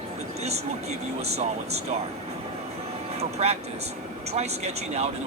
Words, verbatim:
but this will give you a solid start. For practice, try sketching out an